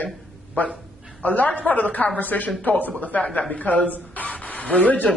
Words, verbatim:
But a large part of the conversation talks about the fact that because religion